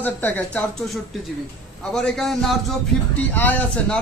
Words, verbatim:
হাজার টাকা চার চৌষট্টি জিবি। আবার এখানে নার্জো ফিফটি আই আছে।